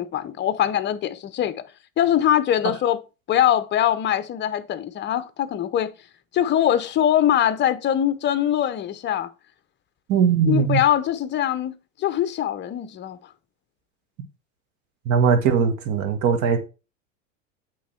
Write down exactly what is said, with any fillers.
反感，我反感的点是这个。要是他觉得说不要不要卖，现在还等一下，他他可能会就和我说嘛，再争争论一下。嗯，你不要就是这样，就很小人，你知道吧？那么就只能够在